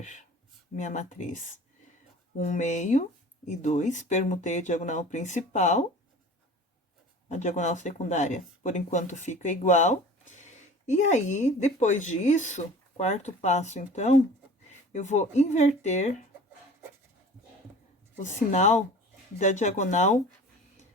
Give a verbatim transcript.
minha matriz. Um meio e dois, permutei a diagonal principal, a diagonal secundária, por enquanto, fica igual. E aí, depois disso, quarto passo, então, eu vou inverter o sinal da diagonal